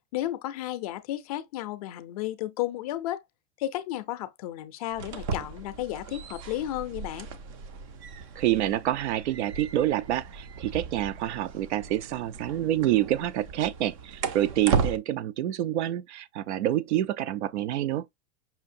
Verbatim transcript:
Nếu mà có hai giả thuyết khác nhau về hành vi từ cùng một dấu vết, thì các nhà khoa học thường làm sao để mà chọn ra cái giả thuyết hợp lý hơn vậy bạn? Khi mà nó có hai cái giả thuyết đối lập á, thì các nhà khoa học người ta sẽ so sánh với nhiều cái hóa thạch khác nè, rồi tìm thêm cái bằng chứng xung quanh hoặc là đối chiếu với cả động vật ngày nay nữa.